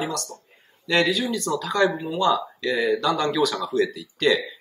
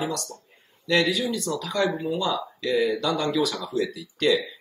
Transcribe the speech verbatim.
りますと。で、利潤率の高い部門は、えー、だんだん業者が増えていって、